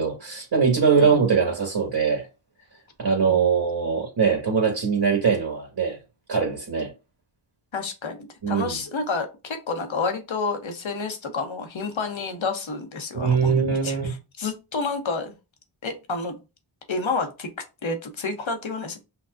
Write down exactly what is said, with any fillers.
なんか一番裏表がなさそうで、あのね、友達になりたいのはね、彼ですね。確かに。うん。楽し、なんか結構なんか割と エスエヌエス とかも頻繁に出すんですうよ。あの、このーん。ずっとなんか、え、あの、今は Tik、えっと、Twitter って言わないです。